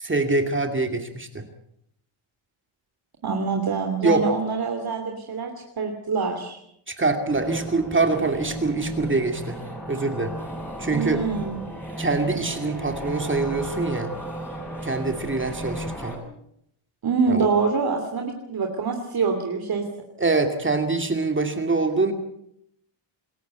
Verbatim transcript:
S G K diye geçmişti. Anladım. Yani Yok, onlara özel de bir şeyler çıkarttılar. çıkarttılar. İşkur, pardon pardon İşkur, İşkur diye geçti. Özür dilerim. Çünkü Hmm. kendi işinin patronu sayılıyorsun ya. Kendi freelance çalışırken. Ya Hmm, o, doğru. Aslında bir, bir bakıma C E O gibi bir şeysin. evet, kendi işinin başında olduğun